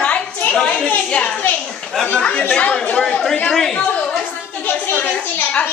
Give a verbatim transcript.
Three, three.